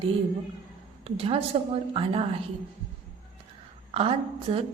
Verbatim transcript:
देव तुझ्यासमोर आला आहे. आज जर